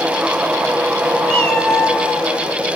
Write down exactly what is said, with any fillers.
(no speech)